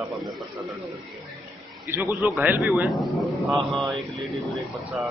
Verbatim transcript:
इसमें कुछ लोग घायल भी हुए हैं। हाँ हाँ, एक लेडीज और एक बच्चा